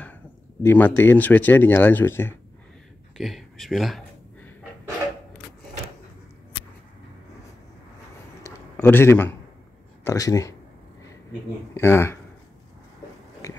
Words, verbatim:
dimatiin switchnya, dinyalain switchnya. Oke, bismillah. Atau di sini bang, taruh sini. Ya. Oke.